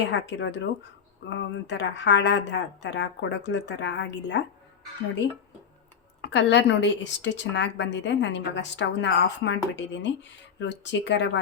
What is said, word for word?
ಹಾಕಿರೋದ್ರು ಒಂಥರ ಹಾಳಾದ ಥರ ಕೊಡಕ್ಲು ಥರ ಆಗಿಲ್ಲ ನೋಡಿ. ಕಲರ್ ನೋಡಿ ಎಷ್ಟು ಚೆನ್ನಾಗಿ ಬಂದಿದೆ. ನಾನು ಇವಾಗ ಸ್ಟವ್ನ ಆಫ್ ಮಾಡಿಬಿಟ್ಟಿದ್ದೀನಿ. ರುಚಿಕರವಾಗಿ